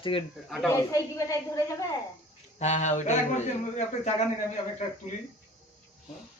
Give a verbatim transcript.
থেকে আটা এই সেই দিবেটাই ধরে যাবে হ্যাঁ হ্যাঁ ওইটাই একটা চাকা নিয়ে আমি একটা তুলি